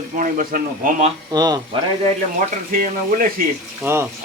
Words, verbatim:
પોણી બસર નો ભોમા ભરાઈ જાય એટલે મોટર થી અમે ઉલેસી